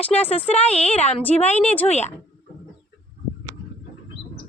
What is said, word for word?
સસરાએ રામજીભાઈને જોયા।